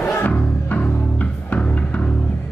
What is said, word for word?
(no speech)